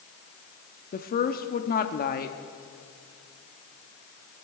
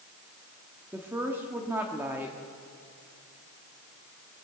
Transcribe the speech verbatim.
The first would not lie.